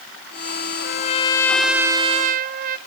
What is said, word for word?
(no speech)